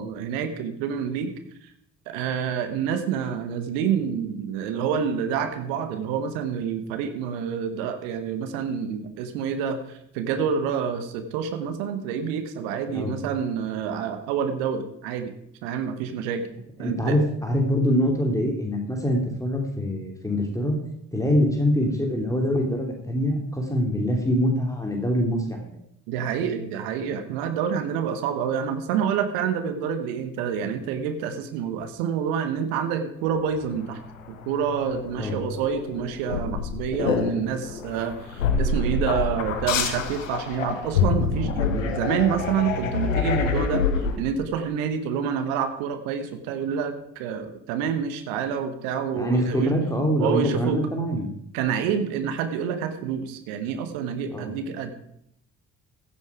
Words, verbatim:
هناك البريميوم ليج، آه الناس نازلين اللي هو دعك البعض، اللي هو مثلا الفريق ده يعني مثلا اسمه ايه ده في الجدول ستاشر مثلا تلاقيه بيكسب عادي اه مثلا اول الدوري عادي، فاهم؟ مفيش مشاكل. انت عارف عارف برضو النقطه اللي ايه، انك مثلا تتفرج في في انجلترا تلاقي الشامبيون شيب اللي هو دوري الدرجه الثانيه قسما بالله فيه متعه عن الدوري المصري على فكره. دي حقيقة دي حقيقة احنا الدوري عندنا بقى صعب قوي. انا بس انا هقول لك فعلا ده بيتضرب ليه. انت يعني انت جبت اساس الموضوع، اساس الموضوع ان انت عندك الكورة بايظة من تحت، الكورة ماشية اه وسايط وماشية محسوبية، وان الناس آه، اسمه ايه ده ده مش عارف يدفع عشان يلعب اصلا. مفيش يعني زمان مثلا كنت لما تيجي الموضوع ده ان انت تروح للنادي تقول لهم انا بلعب كورة كويس وبتاع، يقول لك آه، تمام مش تعالى وبتاع تعالى وي- وي- اختبرك اه ولو وهو انت تمام انت يشوفوك. معانا. كان عيب ان حد يقول لك هات فلوس. يعني ايه اصلا اجيب اه اديك